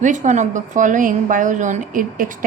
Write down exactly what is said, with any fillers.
Which one of the following biozone it extends